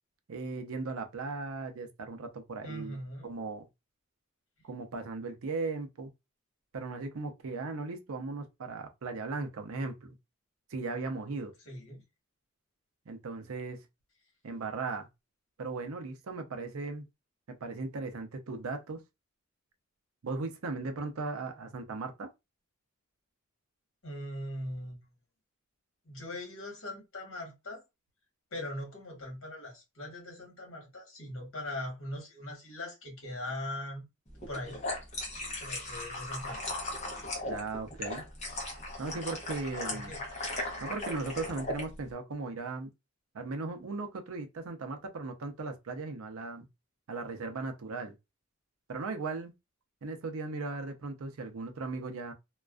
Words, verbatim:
eh, yendo a la playa, estar un rato por ahí, Ujú. como, como pasando el tiempo, pero no así como que, ah, no, listo, vámonos para Playa Blanca, un ejemplo, si ya habíamos ido. Sí. Entonces, embarrada. Pero bueno, listo, me parece, me parece interesante tus datos. ¿Vos fuiste también de pronto a, a- a Santa Marta? Mm, yo he ido a Santa Marta, pero no como tal para las playas de Santa Marta, sino para unos, unas islas que quedan por ahí, por ahí de, de esa parte. Ya, ok. No, sí, porque, mm, Aunque, no, porque nosotros también tenemos pensado como ir a, al menos uno que otro día a Santa Marta, pero no tanto a las playas, sino a la, a la reserva natural. Pero no, igual, en estos días miro a ver de pronto si algún otro amigo ya